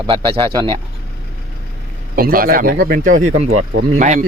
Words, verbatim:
บัตรประชาชนเนี่ยผมก็ผมก็เป็นเจ้าที่ตำรวจผมมีไม่